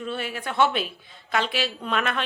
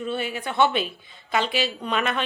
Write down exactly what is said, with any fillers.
শুরু হয়ে গেছে, হবেই। কালকে মানা হয়